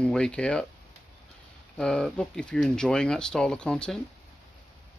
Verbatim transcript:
week out. Uh, look, if you're enjoying that style of content,